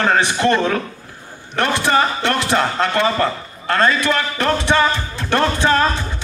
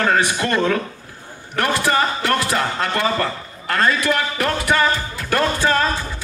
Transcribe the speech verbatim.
School, doctor, doctor, ako hapa. Anaitwa Doctor, Doctor